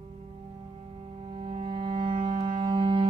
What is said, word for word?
(no speech)